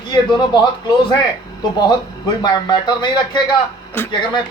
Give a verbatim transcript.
कि ये दोनों बहुत क्लोज हैं तो बहुत कोई मैटर नहीं रखेगा कि अगर मैं